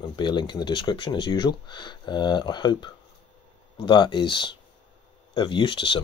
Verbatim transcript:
There'll be a link in the description as usual. Uh, I hope that is of use to some.